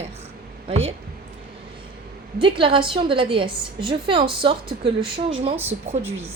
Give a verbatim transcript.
Voyez? Déclaration de la déesse. Je fais en sorte que le changement se produise.